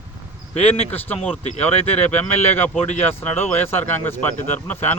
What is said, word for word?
పేర్ని కృష్ణమూర్తి ఎవరైతే రేపు ఎమ్మెల్యేగా పోటీ చేస్తున్నాడో వైఎస్ఆర్ కాంగ్రెస్ పార్టీ తరఫున ఫ్యాన్